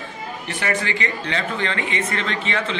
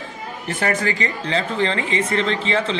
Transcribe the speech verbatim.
इस साइड से देखिए लेफ्ट यानी ए सी बाई किया तो